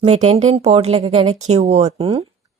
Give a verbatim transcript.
Mit den den Bordel gerne kiwoten